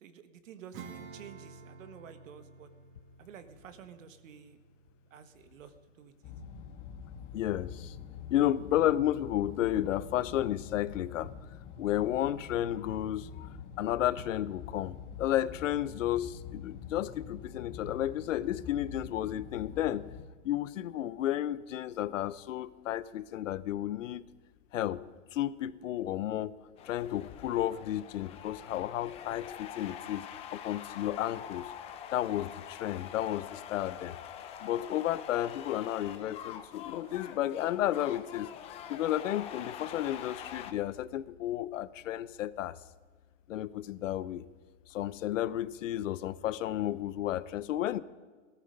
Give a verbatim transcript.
So it, the thing just it changes. I don't know why it does, but I feel like the fashion industry has a lot to do with it. Yes. You know, brother, most people will tell you that fashion is cyclical. Where one trend goes, another trend will come. That's why trends just you know, just keep repeating each other. Like you said, this skinny jeans was a thing. Then you will see people wearing jeans that are so tight fitting that they will need help. Two people or more trying to pull off these jeans because how, how tight fitting it is up onto your ankles. That was the trend, that was the style then. But over time, people are now reverting to no this bag, and that's how it is. Because I think in the fashion industry, there are certain people who are trendsetters. Let me put it that way. Some celebrities or some fashion moguls who are trend. So when